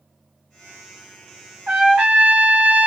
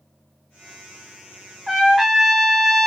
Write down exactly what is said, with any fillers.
(no speech)